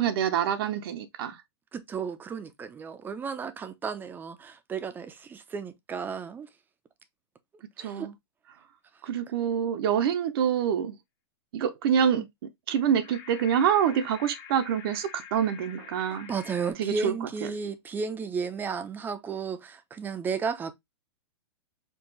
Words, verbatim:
그냥 내가 날아가면 되니까. 그쵸. 그러니깐요. 얼마나 간단해요. 내가 날 수 있으니까. 그쵸. 그리고 여행도 이거 그냥 기분 내킬 때 그냥 '아 어디 가고 싶다.' 그럼 그냥 쑥 갔다 오면 되니까 맞아요. 되게 좋을 것 같아요. 비행기 비행기 예매 안 하고 그냥 내가 가